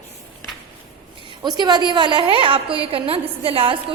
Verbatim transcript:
उसके बाद ये वाला है, आपको ये करना, दिस इज द लास्ट